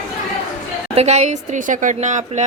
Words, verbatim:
आता काही स्त्रीच्याकडनं आपल्या